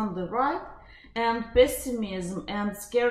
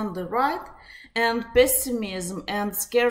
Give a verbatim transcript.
on the right, and pessimism and scarcity